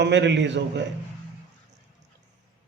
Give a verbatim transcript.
में रिलीज़ हो गए।